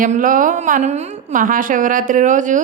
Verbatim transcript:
సమయంలో మనం మహాశివరాత్రి రోజు